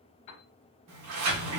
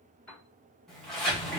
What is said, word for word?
(no speech)